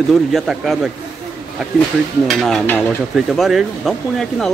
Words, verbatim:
De atacado aqui, aqui no frente, na, na loja Frente a Varejo, dá um pulinho aqui na